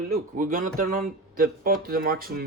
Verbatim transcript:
Look, we're gonna turn on the pot to the maximum